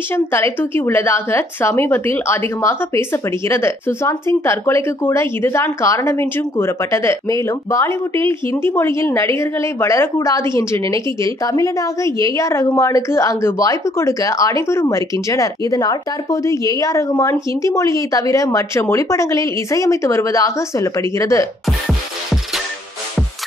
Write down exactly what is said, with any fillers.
தலை தூக்கி உள்ளதாக சமீபத்தில் அதிகமாக பேசப்படுகிறது. சுசாந்த் சிங் தற்கொலைக்கு கூட இதுதான் காரணம் என்றும் கூறப்பட்டது. மேலும் பாலிவுட்டில் ஹிந்தி மொழியில் நடிகர்களை வளரக்கூடாது என்று நினைக்கையில் தமிழனாக ஏ ஆர் ரகுமானுக்கு அங்கு வாய்ப்பு கொடுக்க அனைவரும் மறுக்கின்றனர். இதனால் தற்போது ஏ ஆர் ரகுமான் ஹிந்தி மொழியை தவிர மற்ற மொழிப்படங்களில் இசையமைத்து வருவதாக சொல்லப்படுகிறது.